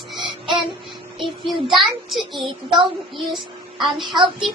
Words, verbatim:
And if you done to eat, don't use unhealthy